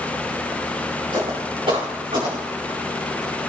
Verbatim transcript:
(no speech)